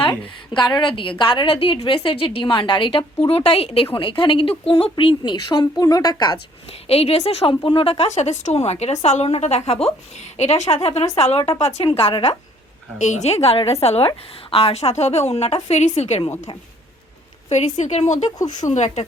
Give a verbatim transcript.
আর গারারা দিয়ে গারারা দিয়ে ড্রেসের যে ডিমান্ড, আর এটা পুরোটাই দেখুন এখানে কিন্তু কোনো প্রিন্ট নেই, সম্পূর্ণটা কাজ। এই ড্রেসের সম্পূর্ণটা কাজ, সাথে স্টোন ওয়ার্ক। এটা সালোয়ারটা দেখাবো, এটার সাথে আপনারা সালোয়ারটা পাচ্ছেন গারারা, এই যে গারারা সালোয়ার, আর সাথে হবে ওড়নাটা ফেরি সিল্কের মধ্যে, ফেরি সিল্কের মধ্যে খুব সুন্দর একটা